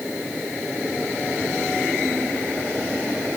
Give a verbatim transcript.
(no speech)